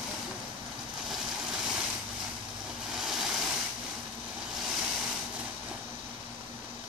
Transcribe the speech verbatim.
(no speech)